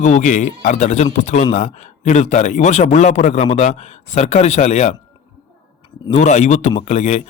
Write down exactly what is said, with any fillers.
ಮಗುವಿಗೆ ಅರ್ಧ ಡಜನ್ ಪುಸ್ತಕಗಳನ್ನು ನೀಡುತ್ತಾರೆ. ಈ ವರ್ಷ ಬುಳ್ಳಾಪುರ ಗ್ರಾಮದ ಸರ್ಕಾರಿ ಶಾಲೆಯ ನೂರ ಐವತ್ತು ಮಕ್ಕಳಿಗೆ